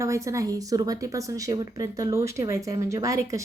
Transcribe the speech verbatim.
ठेवायचं नाही, सुरुवातीपासून शेवटपर्यंत लोच ठेवायचा आहे, म्हणजे बारीक